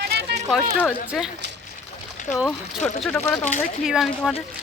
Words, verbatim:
কষ্ট হচ্ছে। তো ছোট ছোট করে তোমাদের ক্লিপ আমি তোমাদের